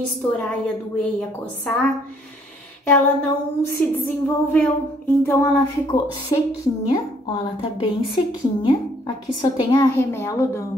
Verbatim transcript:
estourar, ia doer, ia coçar, ela não se desenvolveu, então ela ficou sequinha, ó, ela tá bem sequinha, aqui só tem a remela do,